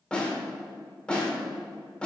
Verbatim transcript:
(no speech)